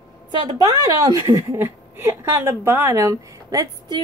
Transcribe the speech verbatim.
So at the bottom, on the bottom, let's do